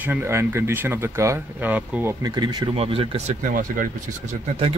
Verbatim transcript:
And condition of the car आपको अपने करीबी शोरूम आप विजिट कर सकते हैं, वहाँ से गाड़ी परचेज कर सकते हैं। Thank you.